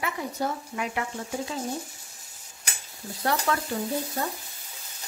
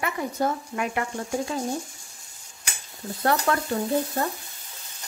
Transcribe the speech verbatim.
टाकायचं, नाही टाकलं तरी काही नाही. थोडंसं परतून घ्यायचं.